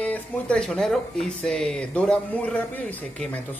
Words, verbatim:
Es muy traicionero y se dora muy rápido y se quema. Entonces